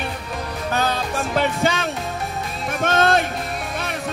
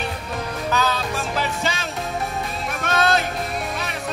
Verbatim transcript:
pembersang